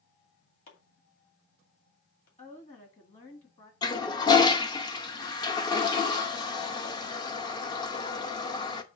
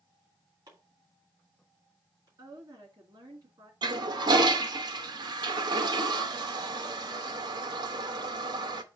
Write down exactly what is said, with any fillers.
Oh, that I could learn to fry.